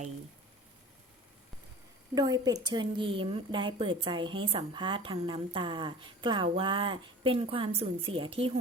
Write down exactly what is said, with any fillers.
โดยเป็ดเชิญยิ้มได้เปิดใจให้สัมภาษณ์ทั้งน้ำตากล่าวว่าเป็นความสูญเสียที่